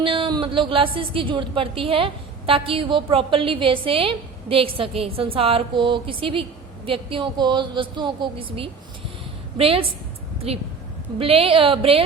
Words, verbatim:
मतलब ग्लासेस की जरूरत पड़ती है ताकि वो प्रॉपरली वे से देख सके संसार को, किसी भी व्यक्तियों को, वस्तुओं को, किसी भी। Braille script Braille